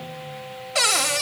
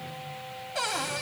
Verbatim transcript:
(no speech)